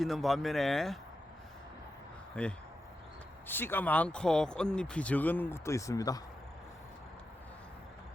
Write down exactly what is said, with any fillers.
있는 반면에 예, 씨가 많고 꽃잎이 적은 곳도 있습니다.